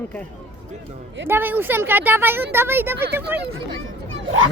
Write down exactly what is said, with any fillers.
Dawaj ósemka, dawaj, oddawaj, dawaj, dawaj.